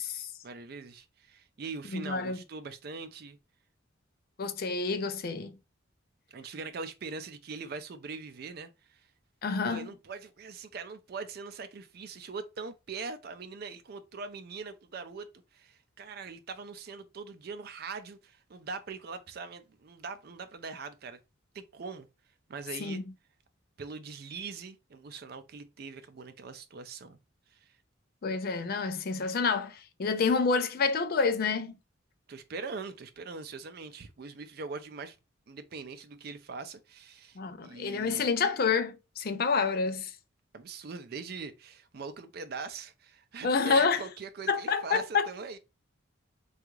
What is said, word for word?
várias vezes. E aí, o final, Várias. gostou bastante? Gostei, gostei. A gente fica naquela esperança de que ele vai sobreviver, né? Pô, e Aham. não pode, assim, cara, não pode ser no sacrifício. Chegou tão perto, a menina, ele encontrou a menina com o garoto. Cara, ele tava anunciando todo dia no rádio. Não dá pra ele colapsar, não dá, não dá pra dar errado, cara. Tem como. Mas aí, Sim. pelo deslize emocional que ele teve, acabou naquela situação. Pois é, não, é sensacional. Ainda tem rumores que vai ter o dois, né? Tô esperando, tô esperando ansiosamente. O Will Smith já gosta de mais independente do que ele faça. Ah, ele é um E excelente ator, sem palavras. absurdo, desde o Maluco no Pedaço até Aham. qualquer coisa que ele faça, tamo aí.